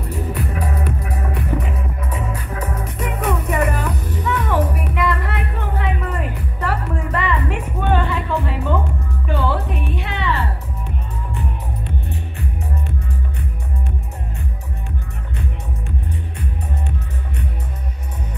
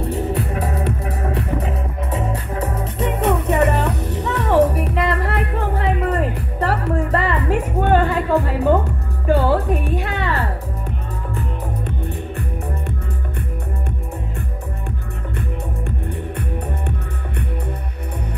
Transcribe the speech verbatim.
Xin cùng chào đón Hoa hậu Việt Nam hai không hai không, top mười ba Miss World hai không hai mốt, Đỗ Thị Hà.